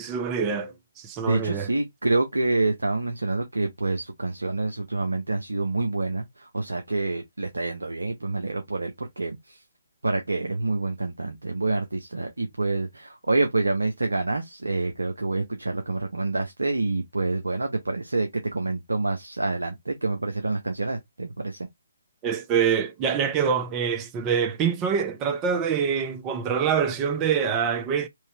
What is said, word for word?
es buena idea. Sí, es una De buena hecho, idea. sí, creo que estaban mencionando que pues sus canciones últimamente han sido muy buenas, o sea que le está yendo bien y pues me alegro por él porque para que es muy buen cantante, buen artista y pues, oye, pues ya me diste ganas, eh, creo que voy a escuchar lo que me recomendaste y pues bueno, ¿te parece que te comento más adelante qué me parecieron las canciones? ¿Te parece? Este, ya, ya quedó. Este, de Pink Floyd trata de encontrar la versión de uh, Great